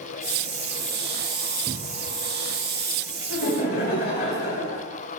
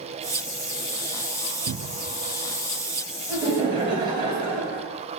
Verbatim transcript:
(no speech)